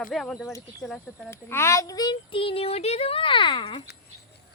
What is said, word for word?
তবে আমাদের বাড়িতে চলে আসো তাড়াতাড়ি। একদিন টিনি উঠিয়ে দেবো না।